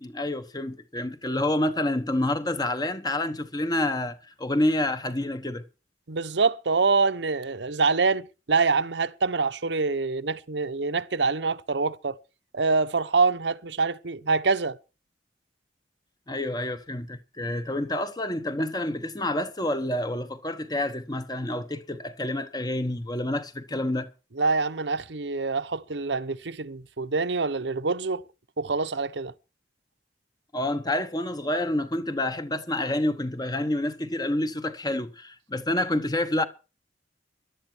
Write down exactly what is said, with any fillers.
أيوه فهمتِك، فهمتِك، اللي هو مثلًا أنت النهارده زعلان تعالَ نشوف لنا أغنية حزينة كده. بالضبط آه، إن زعلان، لا يا عم هات تامر عاشور ينك ينكد علينا أكتر وأكتر، آآ فرحان هات مش عارف مين، هكذا. أيوه، أيوه فهمتك. طب أنت أصلًا أنت مثلًا بتسمع بس والّا والّا فكّرت تعزف مثلًا أو تكتب أ كلمات أغاني والّا ما لكش في الكلام ده؟ لا يا عم أنا آخري أحط الهاند فري في في وداني والّا الإيربودز وخلاص على كده. آه، أنت عارف وأنا صغير أنا كنت باحب أسمع أغاني وكنت باغني وناس كتير قالوا لي صوتك حلو، بس أنا كنت شايف لأ.